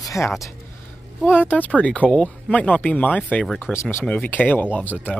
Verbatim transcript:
hat. What? That's pretty cool. Might not be my favorite Christmas movie. Kayla loves it, though.